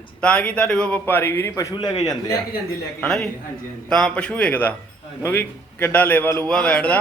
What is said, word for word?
ਤਾਂ ਕਿ ਤੁਹਾਡੇ ਕੋਲ ਵਪਾਰੀ ਵੀਰੀ ਪਸ਼ੂ ਲੈ ਕੇ ਜਾਂਦੇ ਆ, ਹਨਾ ਜੀ, ਤਾਂ ਪਸ਼ੂ ਵੇਖਦਾ ਕਿਉਂਕਿ ਕਿੱਡਾ ਲੇਵਾ ਲੂਆ ਵੈਟ ਦਾ।